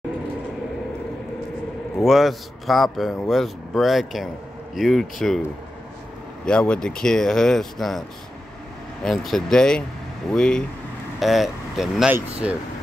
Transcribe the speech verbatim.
What's poppin'? What's breaking? YouTube. Y'all with the Kid Hood Stunts. And today we at the night shift.